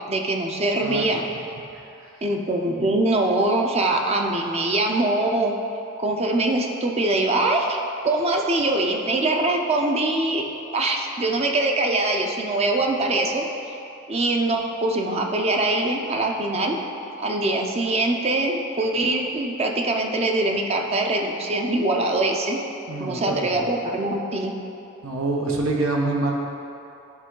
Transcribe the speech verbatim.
de que no servía. Entonces, no, o sea, a mí me llamó, ¿cómo fue que me dijo estúpida? Y yo, ay, ¿cómo así? Yo y le respondí, ay, yo no me quedé callada, yo sí no voy a aguantar eso. Y nos pusimos a pelear ahí a la final. Al día siguiente fui, prácticamente le diré mi carta de renuncia, igualado ese, no, no se atreve a tocarlo a ti. No, eso le queda muy mal.